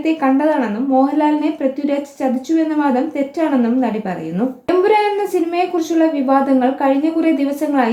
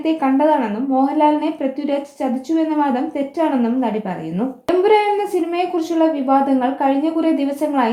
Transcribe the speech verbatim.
ത്തെ കണ്ടതാണെന്നും മോഹൻലാലിനെ പൃഥ്വിരാജ് ചതിച്ചുവെന്ന വാദം തെറ്റാണെന്നും നടി പറയുന്നു. എമ്പുരാൻ എന്ന സിനിമയെക്കുറിച്ചുള്ള വിവാദങ്ങൾ കഴിഞ്ഞ കുറെ ദിവസങ്ങളായി